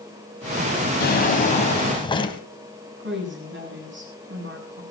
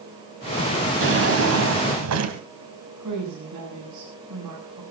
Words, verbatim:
Crazy, that is remarkable.